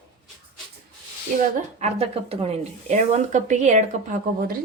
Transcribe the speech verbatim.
ಇವಾಗ ಅರ್ಧ ಕಪ್ ತೊಗೊಂಡೇನಿ ರೀ ಎರಡು ಒಂದು ಕಪ್ಪಿಗೆ ಎರಡು ಕಪ್ ಹಾಕೋಬೋದು ರೀ